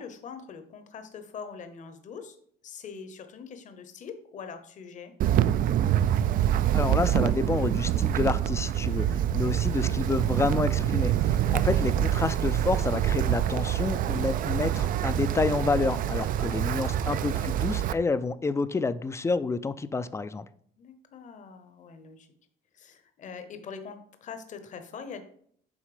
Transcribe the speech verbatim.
Le choix entre le contraste fort ou la nuance douce, c'est surtout une question de style ou alors de sujet? Alors là, ça va dépendre du style de l'artiste, si tu veux, mais aussi de ce qu'il veut vraiment exprimer. En fait, les contrastes forts, ça va créer de la tension ou mettre, mettre un détail en valeur, alors que les nuances un peu plus douces, elles, elles vont évoquer la douceur ou le temps qui passe, par exemple. D'accord, ouais, logique. Euh, et pour les contrastes très forts, il y a